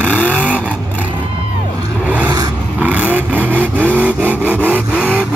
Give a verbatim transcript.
(no speech)